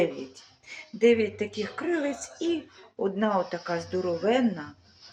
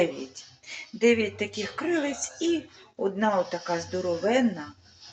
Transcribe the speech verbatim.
дев'ять. дев'ять таких крилець і одна отака здоровенна